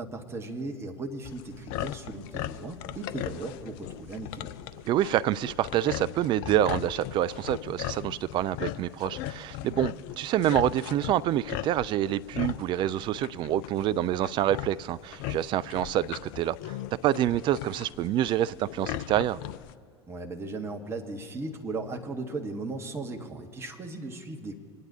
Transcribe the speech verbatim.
à partager et redéfinis tes critères selon tes besoins et tes valeurs pour retrouver un équilibre. Et oui, faire comme si je partageais, ça peut m'aider à rendre l'achat plus responsable, tu vois, c'est ça dont je te parlais un peu avec mes proches. Mais bon, tu sais, même en redéfinissant un peu mes critères, j'ai les pubs ou les réseaux sociaux qui vont me replonger dans mes anciens réflexes, hein. Je suis assez influençable de ce côté-là. T'as pas des méthodes comme ça, je peux mieux gérer cette influence extérieure? Ouais, bah déjà mets en place des filtres ou alors accorde-toi des moments sans écran et puis choisis de suivre des